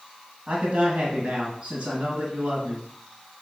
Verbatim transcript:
I could die happy now, since I know that you love me.